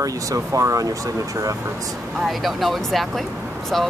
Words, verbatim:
How are you so far on your signature efforts? I don't know exactly, so